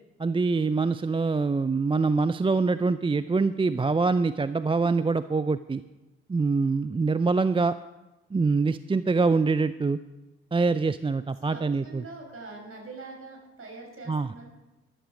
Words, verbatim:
అది మనసులో మన మనసులో ఉన్నటువంటి ఎటువంటి భావాన్ని, చెడ్డ భావాన్ని కూడా పోగొట్టి హ్మ్, నిర్మలంగా హ్మ్, నిశ్చింతగా ఉండేటట్టు తయారు చేసిందనమాట ఆ పాటనేది కూడా. చక్కగా ఒక నదిలాగా తయారు ఆ! చేస్తుందా?